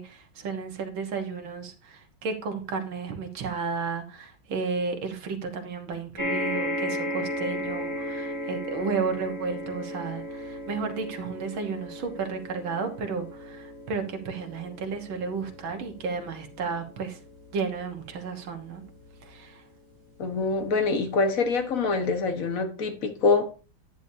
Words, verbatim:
suelen ser desayunos que con carne desmechada, eh, el frito también va incluido, queso costeño, eh, huevo revuelto, o sea, mejor dicho, es un desayuno súper recargado, pero, pero que pues a la gente le suele gustar y que además está pues lleno de mucha sazón, ¿no? Ujú. Bueno, ¿y cuál sería como el desayuno típico